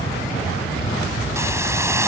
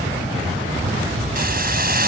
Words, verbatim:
(no speech)